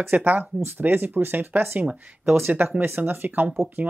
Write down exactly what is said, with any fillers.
que você tá uns treze por cento para cima. Então você tá começando a ficar um pouquinho